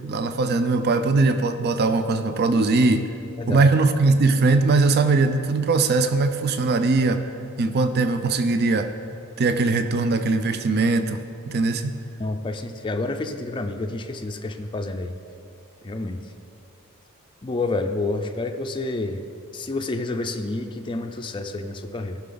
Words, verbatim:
Lá na fazenda do meu pai eu poderia po- botar alguma coisa para produzir, por mais que eu não ficasse de frente, mas eu saberia de todo o processo, como é que funcionaria, em quanto tempo eu conseguiria ter aquele retorno daquele investimento, entendeu? Não, faz sentido. Agora fez sentido pra mim, que eu tinha esquecido essa questão de fazenda aí. Realmente. Boa, velho, boa. Espero que você, se você resolver seguir, que tenha muito sucesso aí na sua carreira.